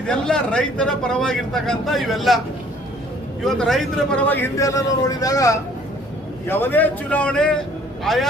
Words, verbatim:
ಇದೆಲ್ಲ ರೈತರ ಪರವಾಗಿರ್ತಕ್ಕಂಥ ಇವೆಲ್ಲ ಇವತ್ತು ರೈತರ ಪರವಾಗಿ ಹಿಂದೆ ಎಲ್ಲ ನೋಡಿದಾಗ ಯಾವುದೇ ಚುನಾವಣೆ ಆಯಾ